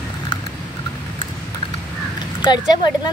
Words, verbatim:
കടിച്ചാൽ പെടുന്ന